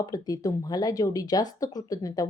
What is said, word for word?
प्रती तुम्हाला जेवढी जास्त कृतज्ञता